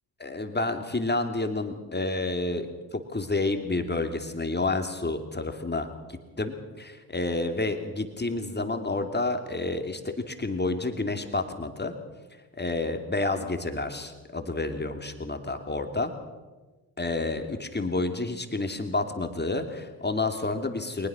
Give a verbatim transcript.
Eee, ben Finlandiya'nın, eee, çok kuzey bir bölgesine, Joensuu tarafına gittim. Eee, ve gittiğimiz zaman orada, eee, işte üç gün boyunca güneş batmadı. Eee, Beyaz Geceler adı veriliyormuş buna da orada. Ee, üç gün boyunca hiç güneşin batmadığı, ondan sonra da bir süre